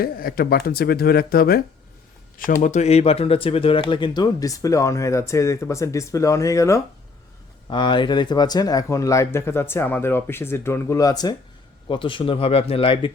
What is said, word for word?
একটা বাটন চেপে ধরে রাখতে হবে। সম্ভবত এই বাটনটা চেপে ধরে রাখলে কিন্তু ডিসপ্লে অন হয়ে যাচ্ছে। দেখতে পাচ্ছেন ডিসপ্লে অন হয়ে গেল। আর এটা দেখতে পাচ্ছেন এখন লাইভ দেখা যাচ্ছে আমাদের অফিসে যে ড্রোনগুলো আছে কত সুন্দরভাবে আপনি লাইভ